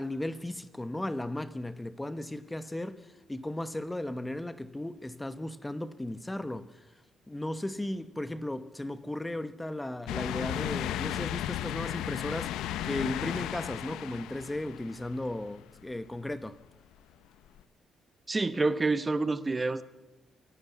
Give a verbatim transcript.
al nivel físico, ¿no? A la máquina, que le puedan decir qué hacer y cómo hacerlo de la manera en la que tú estás buscando optimizarlo. No sé si, por ejemplo, se me ocurre ahorita la, la idea de, no sé si has visto estas nuevas impresoras que imprimen casas, ¿no? Como en tres D utilizando eh, concreto. Sí, creo que he visto algunos videos